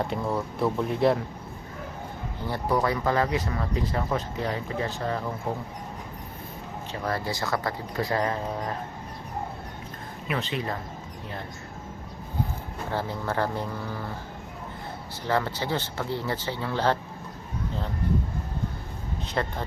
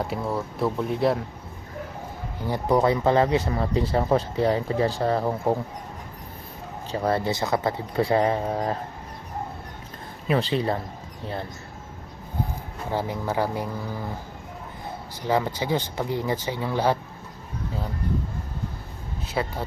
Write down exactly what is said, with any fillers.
ating tubulo dyan. Ingat po kayong palagi sa mga pinsan ko sa tiyahin ko dyan sa Hong Kong, tsaka dyan sa kapatid ko sa New Zealand. Yan, maraming maraming salamat sa Diyos sa pag-iingat sa inyong lahat. Yan, shout out